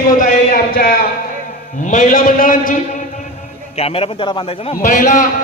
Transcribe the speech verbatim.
होत आहे आमच्या महिला मंडळांची कॅमेरा पण त्याला बांधायचा ना महिला